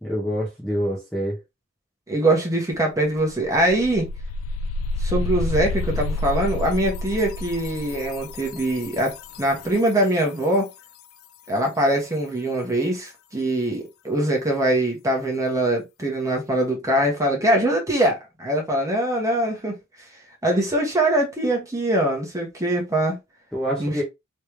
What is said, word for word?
Eu gosto de você. E gosto de ficar perto de você. Aí, sobre o Zeca que eu tava falando, a minha tia, que é uma tia de. A, na prima da minha avó, ela aparece em um vídeo uma vez que o Zeca vai tá vendo ela tirando as malas do carro e fala, quer ajuda, tia? Aí ela fala, não, não. Aí disse, oxe, olha a tia aqui, ó, não sei o que, pá. Tu acha que